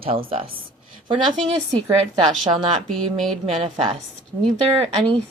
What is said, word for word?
tells us. For nothing is secret that shall not be made manifest, neither anything